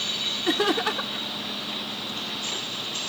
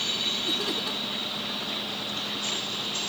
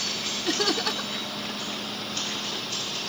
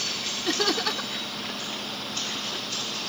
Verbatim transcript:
(no speech)